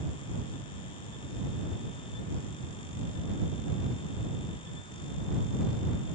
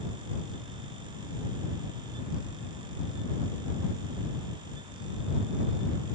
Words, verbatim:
(no speech)